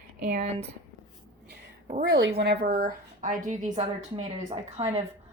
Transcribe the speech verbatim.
And really, whenever I do these other tomatoes, I kind of